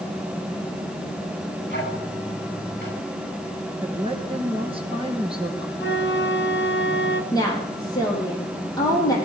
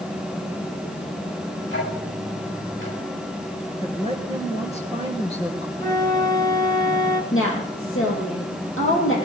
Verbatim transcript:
Now, Sylvia. Oh, now.